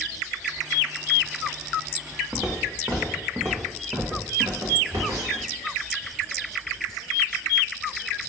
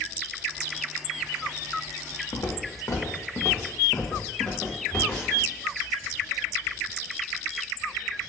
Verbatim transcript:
(no speech)